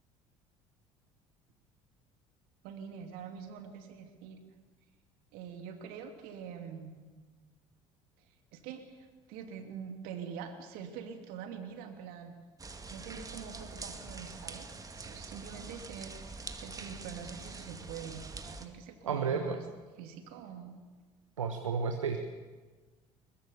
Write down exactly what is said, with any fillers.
Polines, ahora mismo no te sé decir. Eh, yo creo que... Es que, tío, te pediría ser feliz toda mi vida, en plan... No tener como preocupaciones, ¿sabes? Simplemente ser, ser feliz, pero no sé si eso se puede. Tiene que ser como Hombre, algo pues, más físico. pues poco puedes pedir.